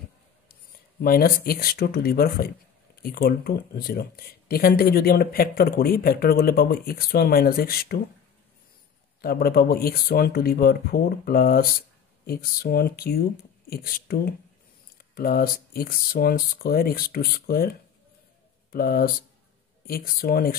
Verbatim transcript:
Minus x two to the power five equal to zero. এখান থেকে যদি আমরা ফ্যাক্টর করি, ফ্যাক্টর করলে পাবো x one minus x two, তারপরে পাবো x one to the power four plus x one cube x two plus x one square x two square plus x one